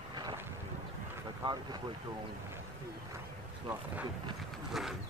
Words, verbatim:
I can't put it on. It's not good.